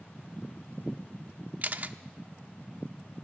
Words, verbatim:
(no speech)